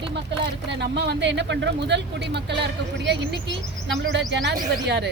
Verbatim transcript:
குடிமக்களா இருக்கிற நம்ம வந்து என்ன பண்றோம், முதல் குடிமக்களா இருக்கக்கூடிய இன்னைக்கு நம்மளோட ஜனாதிபதி யாரு,